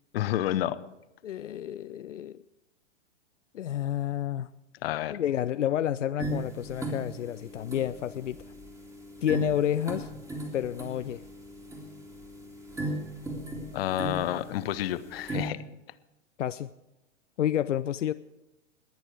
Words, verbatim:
No, Eh, ah, a ver. venga, le le voy a lanzar una como la que usted me acaba de decir, así también, facilita. Tiene orejas, pero no oye. Ah, un pocillo. Casi. Oiga, pero un pocillo.